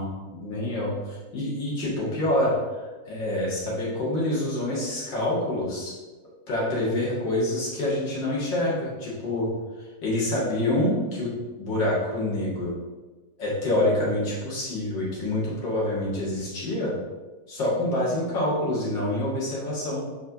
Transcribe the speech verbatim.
Nem eu. E e tipo, pior, eh, saber como eles usam esses cálculos para prever coisas que a gente não enxerga. Tipo, eles sabiam que o buraco negro é teoricamente possível e que muito provavelmente existia, só com base em cálculos e não em observação.